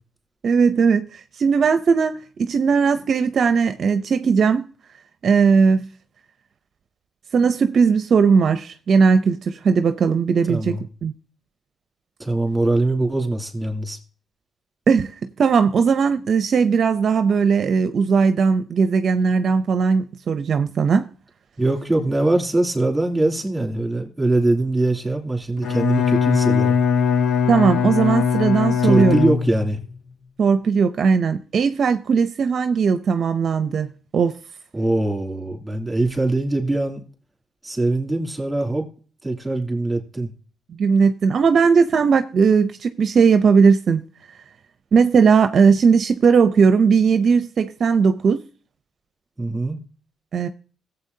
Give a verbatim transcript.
Evet, evet. Şimdi ben sana içinden rastgele bir tane e, çekeceğim. E, Sana sürpriz bir sorum var. Genel kültür. Hadi bakalım bilebilecek Tamam. misin? Tamam, moralimi bozmasın yalnız. Tamam, o zaman e, şey biraz daha böyle e, uzaydan, gezegenlerden falan soracağım sana. Yok yok, ne varsa sıradan gelsin yani. Öyle öyle dedim diye şey yapma, şimdi kendimi kötü hissederim. Tamam, o zaman sıradan Torpil soruyorum. yok yani. Torpil yok, aynen. Eyfel Kulesi hangi yıl tamamlandı? Of. Oo, ben de Eyfel deyince bir an sevindim, sonra hop tekrar gümlettin. Gümlettin. Ama bence sen bak e, küçük bir şey yapabilirsin. Mesela e, şimdi şıkları okuyorum. bin yedi yüz seksen dokuz, Hı hı.